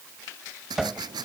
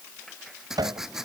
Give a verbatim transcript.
(no speech)